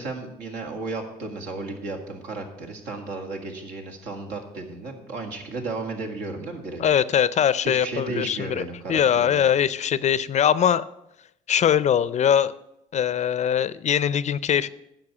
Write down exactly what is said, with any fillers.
desem yine o yaptığım, mesela o ligde yaptığım karakteri standarda geçince yine standart dediğinde aynı şekilde devam edebiliyorum değil mi birebir? Evet evet, her şey Hiçbir şey yapabiliyorsun değişmiyor benim birebir. Ya karakterimde. ya hiçbir şey değişmiyor ama şöyle oluyor. Eee yeni ligin keyfi